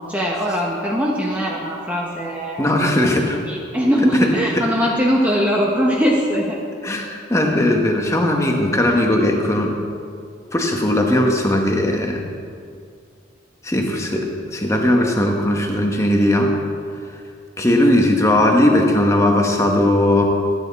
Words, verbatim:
Cioè, ora per molti non era una No, frase non è vero. così, e non hanno mantenuto le loro promesse. È vero, è vero. C'è un amico, un caro amico che ecco, forse fu la prima persona che, sì, forse, sì, la prima persona che ho conosciuto in ingegneria, che lui si trovava lì perché non aveva passato